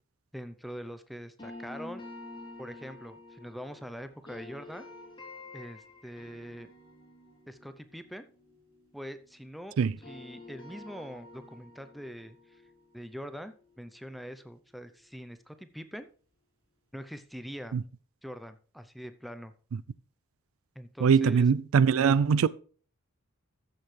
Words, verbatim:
Dentro de los que destacaron, por ejemplo, si nos vamos a la época de Jordan, este, Scottie Pippen, pues si no, Sí, si el mismo documental de, de Jordan menciona eso, o sea, sin Scottie Pippen no existiría ujú, Jordan, así de plano. ujú. Oye, Entonces, también, también le dan mucho,